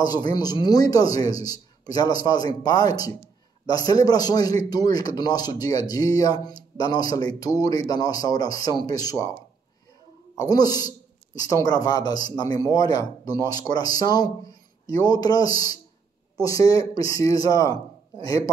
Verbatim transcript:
Nós ouvimos muitas vezes, pois elas fazem parte das celebrações litúrgicas do nosso dia a dia, da nossa leitura e da nossa oração pessoal. Algumas estão gravadas na memória do nosso coração e outras você precisa reparar.